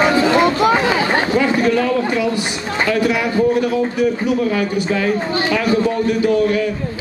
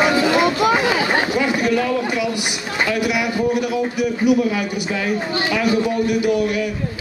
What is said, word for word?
Prachtige lauwerkrans. Uiteraard horen er ook de bloemenruikers bij. Aangeboden door... Uh,